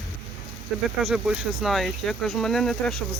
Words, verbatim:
Тебе, каже, більше знають. Я кажу, мене не треба, щоб